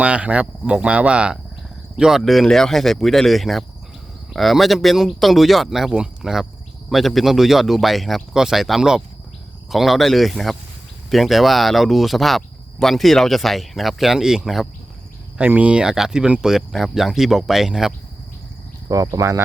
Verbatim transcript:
มานะครับบอกมาว่ายอดเดินแล้วให้ใส่ปุ๋ยได้เลยนะครับเอ่อไม่จำเป็นต้องดูยอดนะครับผมนะครับไม่จำเป็นต้องดูยอดดูใบนะครับก็ใส่ตามรอบของเราได้เลยนะครับเพียงแต่ว่าเราดูสภาพวันที่เราจะใส่นะครับแค่นั้นเองนะครับให้มีอากาศที่มันเปิดนะครับอย่างที่บอกไปนะครับก็ประมาณนั้น